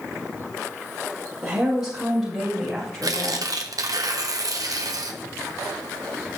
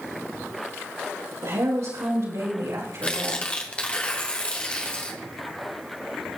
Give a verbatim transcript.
The hair was combed daily after that.